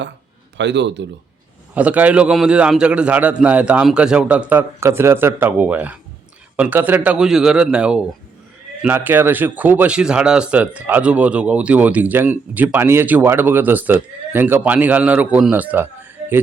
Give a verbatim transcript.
फायदो होतलो. आता काही लोक म्हणजे आमच्याकडे झाडात नाही तर आमका शेव टाकता कचऱ्यातच टाकू काय, पण कचऱ्यात टाकूची गरज नाही हो. नाक्यावर अशी खूप अशी झाडं असतात आजूबाजू अवतीभोवती ज्यां जी पाण्याची वाट बघत असतात, ज्यांका पाणी घालणारं कोण नसता.